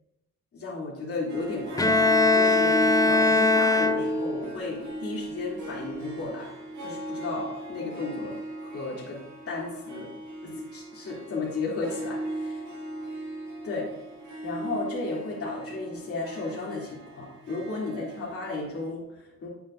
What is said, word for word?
让我觉得有点困难，就是呃打人的时候，我会第一时间反应不过来，就是不知道那个动作和这个单词是是怎么结合起来。对，然后这也会导致一些受伤的情况。如果你在跳芭蕾中，如